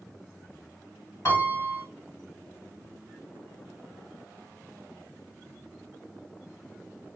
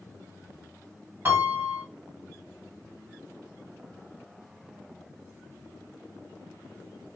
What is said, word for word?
(no speech)